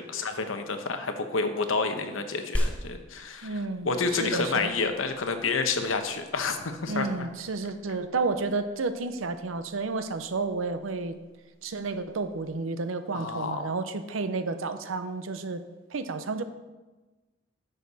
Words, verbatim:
三分钟一顿饭还不贵，五刀以内就能解决。这，嗯，我对自己很满意，但是可能别人吃不下去。嗯，是是是，但我觉得这个听起来挺好吃的，因为我小时候我也会吃那个豆鼓鲮鱼的那个罐头嘛，然后哦，去配那个早餐，就是配早餐就